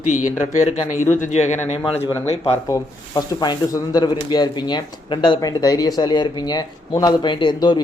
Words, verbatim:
என்ற பேருக்கான இருபத்தஞ்சு வகையான நேமாலஜி பலன்களை பார்ப்போம். ஃபர்ஸ்ட் பாயிண்ட் சுதந்திர விரும்பியா இருப்பீங்க. ரெண்டாவது பாயிண்ட் தைரியசாலியா இருப்பீங்க. மூணாவது பாயிண்ட் எந்த ஒரு